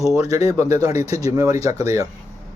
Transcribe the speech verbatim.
ਹੋਰ ਜਿਹੜੇ ਬੰਦੇ ਤੁਹਾਡੀ ਇੱਥੇ ਜ਼ਿੰਮੇਵਾਰੀ ਚੱਕਦੇ ਆ